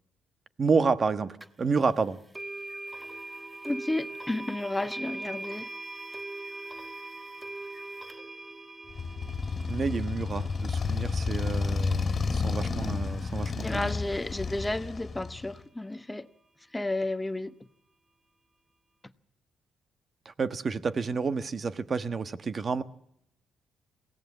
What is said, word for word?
Mora, par exemple, heu, Murat, pardon. OK. Murat, je vais regarder. Ney et Murat, de souvenir, c'est, heu, sont vachement, heu, sont vachement bien. Murat, j'ai j'ai déjà vu des peintures, en effet. C'est oui, oui. Ouais, parce que j'ai tapé généraux, mais c'est il s'appelait pas généraux, il s'appelait Grand